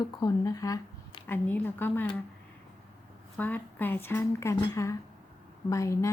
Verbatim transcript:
ทุกคนนะคะอันนี้เราก็มาวาดแฟชั่นกันนะคะใบหน้า